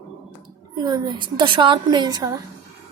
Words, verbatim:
ఇంత sharp nails కదా.